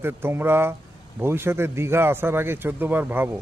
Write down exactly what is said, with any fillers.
তোমরা ভবিষ্যতে দীঘা আসার আগে চোদ্দ বার ভাবো।